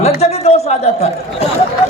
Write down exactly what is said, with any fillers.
अलग जगह जोश आ जाता है।